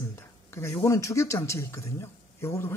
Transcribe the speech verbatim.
그러니까 요거는 주격장치에 있거든요. 요거도